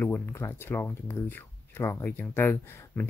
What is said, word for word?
luôn lại chlong chấm ngư chlong ấy chẳng tư mình